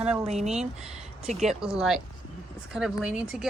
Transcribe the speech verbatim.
kind of leaning to get light. It's kind of leaning to get